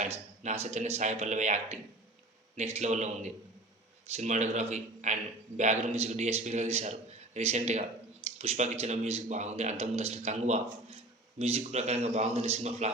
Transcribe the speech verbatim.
And Naga Chaitanya Sai Pallavi acting next లెవెల్లో ఉంది. Cinematography and background music డిఎస్పీగా తీశారు. రీసెంట్గా పుష్పకి ఇచ్చిన మ్యూజిక్ బాగుంది. అంతకుముందు అసలు కంగువా మ్యూజిక్ ప్రకారంగా బాగుంది. Cinema flop